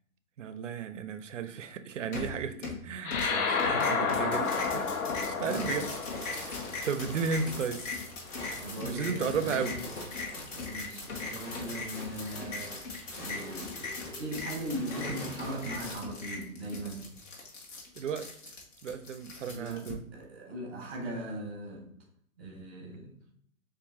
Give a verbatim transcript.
والله يعني أنا مش عارف يعني إيه حاجة بت مش عارف بجد. طب اديني هنت طيب، مش لازم تقربها أوي. ايه الحاجة اللي بتحب تتحرك معاها على طول دايما؟ الوقت، الوقت ده بنتحرك على طول. لا، حاجة آه،